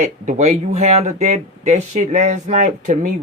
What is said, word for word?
The way you handled that, that shit last night, to me,